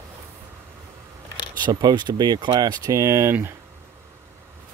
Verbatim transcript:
supposed to be a class ten